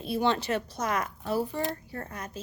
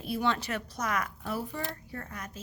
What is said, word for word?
you want to apply over your I V.